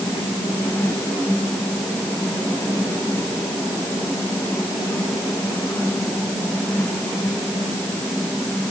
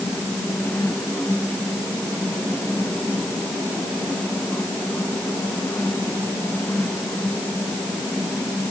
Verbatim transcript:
(no speech)